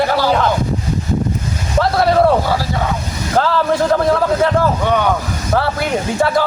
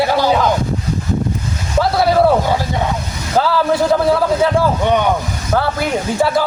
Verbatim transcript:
Kami lihat. Bantu kami, Guru. Kami sudah menyelamatkan Gadong. Tapi dijaga